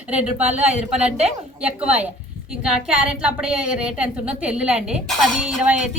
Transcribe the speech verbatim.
రెండు రూపాయలు ఐదు రూపాయలు అంటే ఎక్కువ. ఇంకా క్యారెట్లు అప్పుడే రేట్ ఎంత ఉన్నో తెలియలేండి, పది ఇరవై అయితే